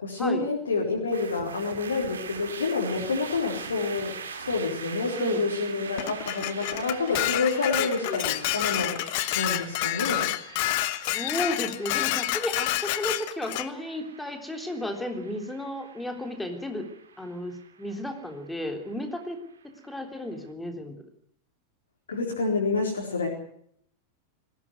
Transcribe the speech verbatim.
はい。湿気っていうイメージがあまりないんですけど、でももともともそうそうですよね。そういううん。森林があったはずだから、多分自然からできたものなんですかね。そうですね、でも逆にあそこの時はこの辺一帯、中心部は全部水の都みたいに全部あの水だったので、埋め立てって作られてるんですよね、全部。博物館で見ました、それ。